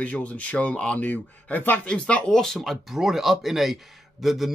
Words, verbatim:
visuals and show them our new. In fact, it was that awesome. I brought it up in a the the